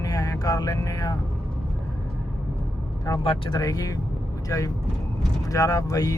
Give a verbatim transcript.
ਐਂ ਕਰ ਲੈਂਦੇ ਆ, ਚਲ ਬੱਚਤ ਰਹੇਗੀ, ਚਾਹੇ ਵਿਚਾਰਾ ਬਈ